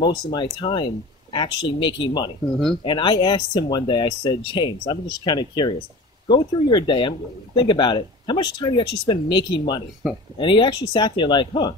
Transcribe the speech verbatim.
most of my time actually making money. Mm-hmm. And I asked him one day, I said, James, I'm just kind of curious. Go through your day. I'm, think about it. How much time do you actually spend making money? And he actually sat there like, huh,